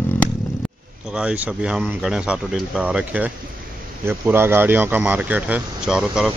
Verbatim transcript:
तो गाइस अभी हम गणेश ऑटो डील पे आ रखे हैं। ये पूरा गाड़ियों का मार्केट है, चारों तरफ